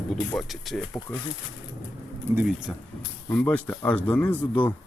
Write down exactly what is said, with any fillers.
Буду бачити, чи я покажу. Дивіться, вон бачите, аж донизу до